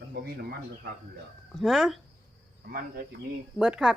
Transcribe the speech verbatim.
มันบ่มีน้ำมันก็คักอยู่แล้วฮะน้ำมันใช้ที่นี่เบิดคัก